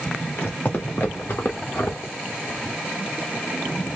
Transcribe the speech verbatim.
(no speech)